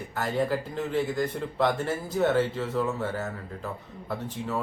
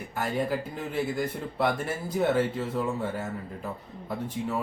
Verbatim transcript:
ആലിയ കട്ടിന്റെ ഒരു ഏകദേശം ഒരു പതിനഞ്ച് വെറൈറ്റീസോളം വരാനുണ്ട് കേട്ടോ. അതും ചിനോ